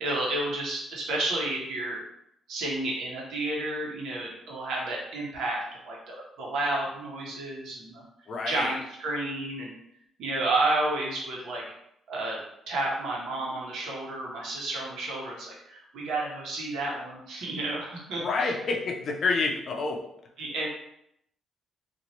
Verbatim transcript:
It'll it'll just especially if you're seeing it in a theater, you know, it'll have that impact of, like, the the loud noises and the Right. giant screen, and, you know, I always would, like, uh, tap my mom on the shoulder or my sister on the shoulder. It's like, "We gotta go see that one," you know? Right. There you go. Y and